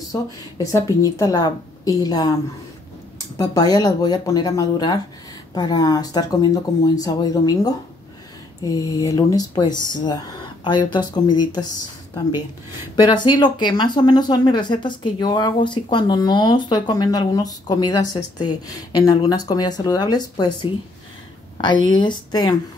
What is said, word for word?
Eso, esa piñita la, y la papaya las voy a poner a madurar para estar comiendo como en sábado y domingo. Y el lunes pues uh, hay otras comiditas también. Pero así lo que más o menos son mis recetas que yo hago así cuando no estoy comiendo algunas comidas, este, en algunas comidas saludables, pues sí. Ahí este,